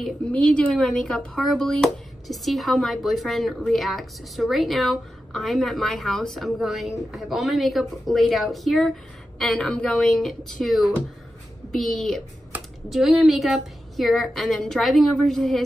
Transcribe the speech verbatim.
me doing my makeup horribly to see how my boyfriend reacts. So right now I'm at my house. I'm going, I have all my makeup laid out here, and I'm going to be doing my makeup here and then driving over to his